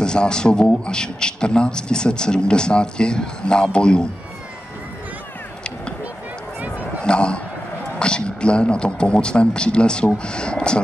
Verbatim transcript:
zásobou až čtrnáct set sedmdesát nábojů. Na křídle, na tom pomocném křídle jsou celé